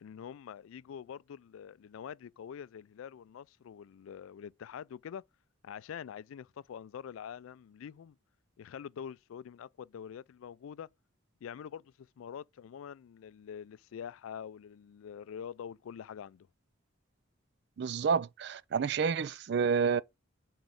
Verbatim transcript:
ان هم يجوا برضو ل- لنوادي قويه زي الهلال والنصر وال- والاتحاد وكده، عشان عايزين يخطفوا انظار العالم ليهم، يخلوا الدوري السعودي من اقوى الدوريات الموجوده، يعملوا برضو استثمارات عموما لل- للسياحه وللرياضه ولكل حاجه عندهم. بالظبط. انا شايف